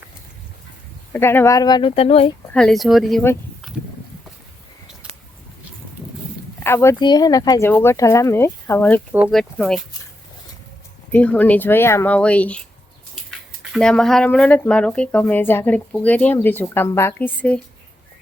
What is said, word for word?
અટાણે વારવાનું તો ન હોય, ખાલી જોરી હોય. આ બધી હે ને ખાઈ જાય ઓગઠ લાંબી હોય, આ હલકી ઓગઠ નો હોય. ભીહોની જોઈએ આમાં હોય ને આમાં હારમણો નથી મારો કંઈક અમે જાગડી પૂગે રહ્યા, બીજું કામ બાકી છે.